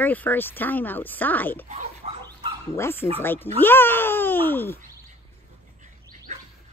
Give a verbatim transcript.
Very first time outside. Wesson's like, yay!